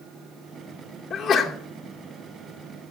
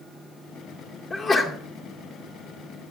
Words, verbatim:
(no speech)